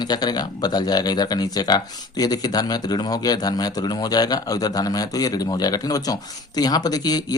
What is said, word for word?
क्या करेगा, बदल जाएगा इधर का नीचे का। तो ये देखिए धन में है तो ऋण में हो गया, धन में है तो ऋण में हो जाएगा, और इधर धन में है तो ये ऋण में हो जाएगा। ठीक है बच्चों, तो यहाँ पर देखिए ये